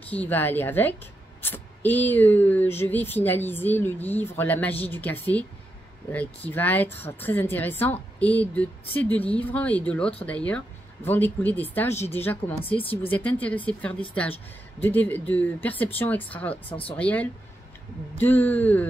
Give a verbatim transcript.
qui va aller avec. Et euh, je vais finaliser le livre La magie du café, euh, qui va être très intéressant. Et de ces deux livres, et de l'autre d'ailleurs, vont découler des stages. J'ai déjà commencé. Si vous êtes intéressé pour faire des stages de, de, de perception extrasensorielle, de